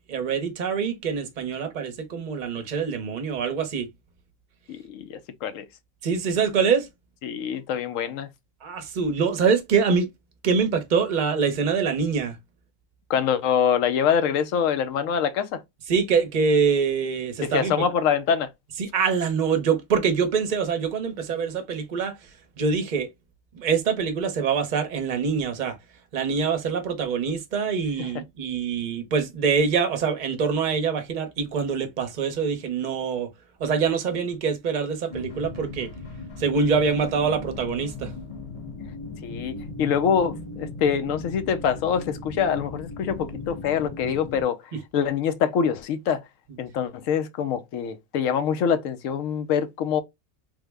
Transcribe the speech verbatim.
Hereditary, que en español aparece como La Noche del Demonio o algo así. Sí, ya sé cuál es. ¿Sí? ¿Sí sabes cuál es? Sí, está bien buena. Ah, su... No, ¿sabes qué? A mí, ¿qué me impactó? La, la escena de la niña. Cuando la lleva de regreso el hermano a la casa. Sí, que, que se Que se está... asoma por la ventana. Sí, ala, no, yo... Porque yo pensé, o sea, yo cuando empecé a ver esa película, yo dije, esta película se va a basar en la niña, o sea, la niña va a ser la protagonista y, y pues de ella, o sea, en torno a ella va a girar. Y cuando le pasó eso, dije, no, o sea, ya no sabía ni qué esperar de esa película porque, según yo, habían matado a la protagonista. Sí, y luego, este, no sé si te pasó, se escucha, a lo mejor se escucha un poquito feo lo que digo, pero la niña está curiosita, entonces como que te llama mucho la atención ver cómo